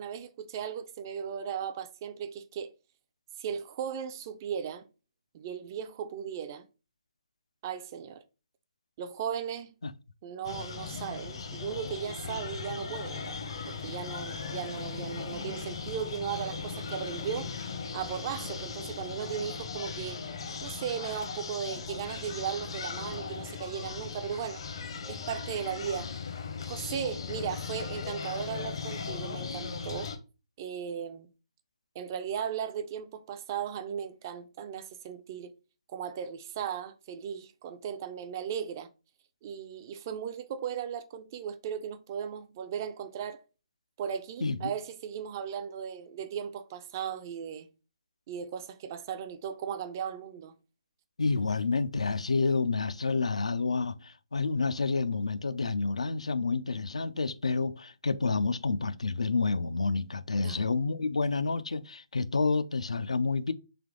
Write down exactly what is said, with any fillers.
Una vez escuché algo que se me quedó grabado para siempre, que es que si el joven supiera y el viejo pudiera, ay señor, los jóvenes no, no saben, y uno que ya sabe ya no puede, porque ya no, ya no, ya no, no tiene sentido que uno haga las cosas que aprendió a porrazo, pues entonces cuando uno tiene hijos como que, no sé, me da un poco de que ganas de llevarlos de la mano y que no se cayeran nunca, pero bueno, es parte de la vida. José, mira, fue encantador hablar contigo, me encantó. Eh, en realidad hablar de tiempos pasados a mí me encanta, me hace sentir como aterrizada, feliz, contenta, me, me alegra. Y, y fue muy rico poder hablar contigo. Espero que nos podamos volver a encontrar por aquí, a ver si seguimos hablando de, de tiempos pasados y de, y de cosas que pasaron y todo, cómo ha cambiado el mundo. Igualmente, ha sido, me has trasladado a, a una serie de momentos de añoranza muy interesantes. Espero que podamos compartir de nuevo, Mónica. Te deseo muy buena noche, que todo te salga muy bien.